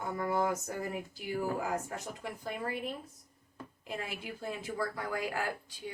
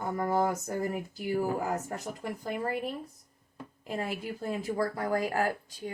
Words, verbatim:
Um, I'm also going to do uh, special twin flame readings. And I do plan to work my way up to